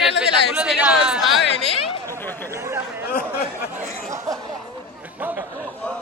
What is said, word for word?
lo de la escena, ¿saben, eh?